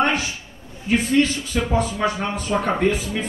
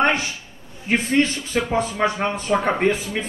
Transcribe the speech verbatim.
mais difícil que você possa imaginar na sua cabeça. Me